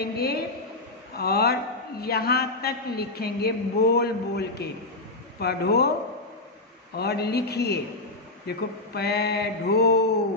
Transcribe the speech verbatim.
और यहाँ तक लिखेंगे बोल बोल के, पढ़ो और लिखिए। देखो पैढ़ो।